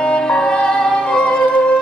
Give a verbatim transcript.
(no speech)